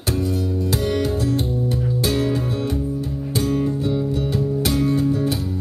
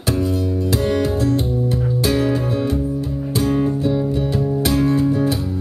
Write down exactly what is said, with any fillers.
(no speech)